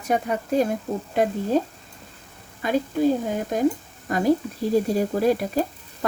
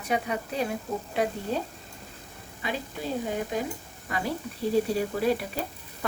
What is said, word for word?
কাঁচা থাকতে আমি পুরটা দিয়ে আরেকটু হয়ে পেলে আমি ধীরে ধীরে করে এটাকে